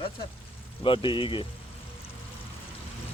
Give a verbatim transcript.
ਅੱਛਾ ਬਸ ਠੀਕ ਹੈ।